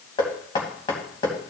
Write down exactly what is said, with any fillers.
(no speech)